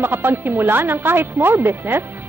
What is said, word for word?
makapagsimula ng kahit small business